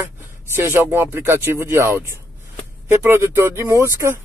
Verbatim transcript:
seja algum aplicativo de áudio. Reprodutor de música,